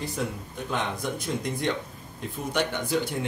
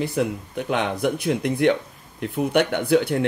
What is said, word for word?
mission, tức là dẫn truyền tinh diệu, thì Phutech đã dựa trên